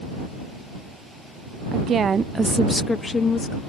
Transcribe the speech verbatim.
Again, a subscription was